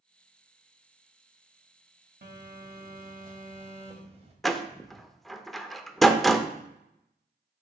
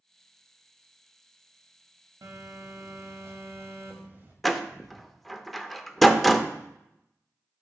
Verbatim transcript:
(no speech)